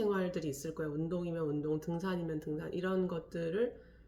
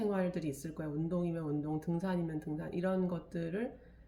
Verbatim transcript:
생활들이 있을 거예요. 운동이면 운동, 등산이면 등산, 이런 것들을